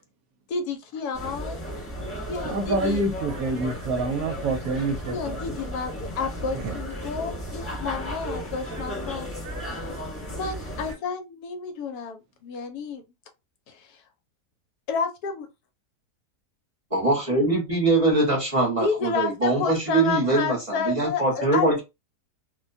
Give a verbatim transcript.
弟弟去哦。我把你就给你说了，我发现你说。我弟弟嘛，阿伯听过，妈妈阿伯听过。من اصلا نمیدونم یعنی رفتم بابا خیلی بی لول داشت محمد خدایی با اون باشی بری ایول مثلا بگن فاطمه با